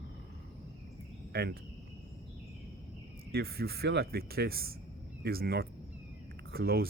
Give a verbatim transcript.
And if you feel like the case is not closed